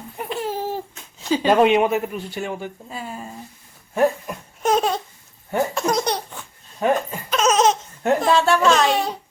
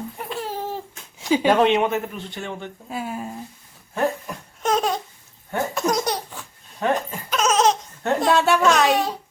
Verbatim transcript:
দেখো এর মতো টুসু ছেলের মতো হ্যাঁ হ্যাঁ দাদা ভাই